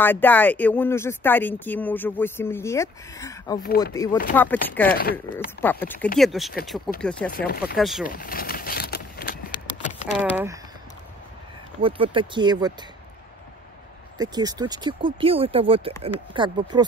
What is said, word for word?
А, да, и он уже старенький, ему уже восемь лет. Вот, и вот папочка, папочка, дедушка что купил, сейчас я вам покажу. А, вот, вот такие вот, такие штучки купил. Это вот как бы просто